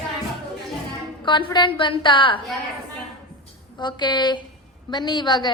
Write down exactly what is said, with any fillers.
Confident ಬಂತಾ? Okay ಬನ್ನಿ ಇವಾಗ